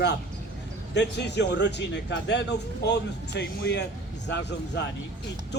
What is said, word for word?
Decyzją rodziny Kadenów on przejmuje zarządzanie. I tu